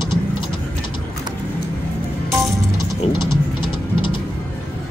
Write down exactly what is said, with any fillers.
Oh.